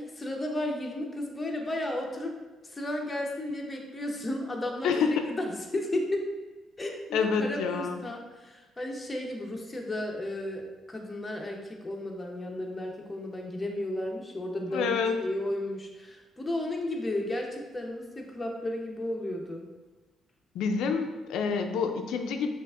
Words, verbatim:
Sırada var yirmi kız, böyle bayağı oturup sıran gelsin diye bekliyorsun. Adamlar sürekli dans ediyor. Evet ya. Hani şey gibi, Rusya'da e, kadınlar erkek olmadan, yanlarında erkek olmadan giremiyorlarmış. Orada da evet. Şey oymuş. Bu da onun gibi. Gerçekten Rusya klapları gibi oluyordu. Bizim e, bu ikinci git